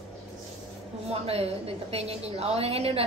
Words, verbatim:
một đời để tập về như chị lo nghe nữa